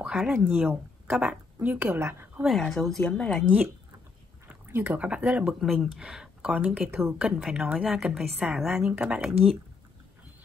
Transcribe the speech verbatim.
khá là nhiều. Các bạn như kiểu là không phải là giấu giếm mà là nhịn. Như kiểu các bạn rất là bực mình, có những cái thứ cần phải nói ra, cần phải xả ra nhưng các bạn lại nhịn.